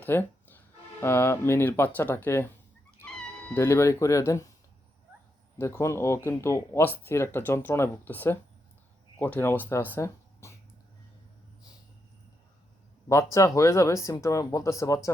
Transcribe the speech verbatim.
মিনির বাচ্চাটাকে ডেলিভারি করিয়ে দেন। দেখুন ও কিন্তু অস্থির একটা যন্ত্রণায় ভুগতেছে, কঠিন অবস্থায় আছে। বাচ্চা হয়ে যাবে, সিমটমে বলতেছে বাচ্চা